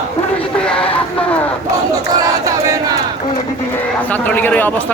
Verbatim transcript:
Police দিয়ে আন্দোলন বন্ধ করা যাবে না। ছাত্রলীগের এই অবস্থা